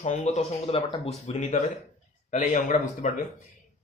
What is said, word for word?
সঙ্গত অসঙ্গত ব্যাপারটা বুঝে নিতে হবে, তাহলে এই অঙ্কটা বুঝতে পারবে।